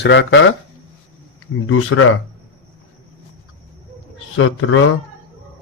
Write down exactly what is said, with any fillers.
दूसरा का दूसरा सत्रह